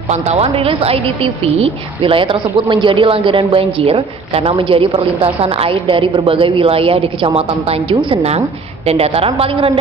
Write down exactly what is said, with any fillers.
Pantauan rilis I D T V, wilayah tersebut menjadi langganan banjir karena menjadi perlintasan air dari berbagai wilayah di Kecamatan Tanjung Senang dan dataran paling rendah